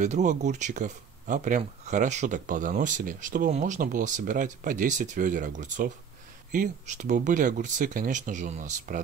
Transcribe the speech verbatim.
ведро огурчиков, а прям хорошо так плодоносили, чтобы можно было собирать по десять ведер огурцов. И чтобы были огурцы, конечно же, у нас продать.